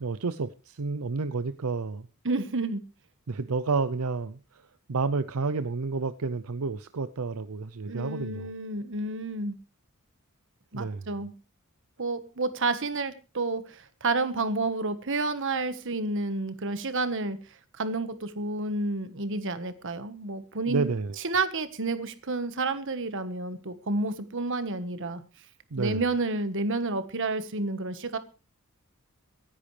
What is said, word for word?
네 어쩔 수 없은 없는 거니까 네 "너가 그냥 마음을 강하게 먹는 거 밖에는 방법이 없을 것 같다."라고 사실 얘기하거든요. 음 음. 네. 맞죠. 뭐 뭐 자신을 또 다른 방법으로 표현할 수 있는 그런 시간을 갖는 것도 좋은 일이지 않을까요? 뭐 본인 네네. 친하게 지내고 싶은 사람들이라면 또 겉모습뿐만이 아니라 네. 내면을 내면을 어필할 수 있는 그런 시간